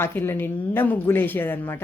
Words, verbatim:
వాకిళ్ళ నిండా ముగ్గులు వేసేదనమాట.